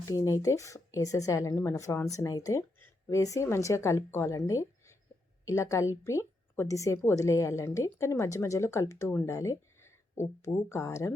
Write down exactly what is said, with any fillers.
దీనైతే వేసేసేయాలండి, మన ఫ్రాన్స్ని అయితే వేసి మంచిగా కలుపుకోవాలండి. ఇలా కలిపి కొద్దిసేపు వదిలేయాలండి, కానీ మధ్య మధ్యలో కలుపుతూ ఉండాలి. ఉప్పు, కారం,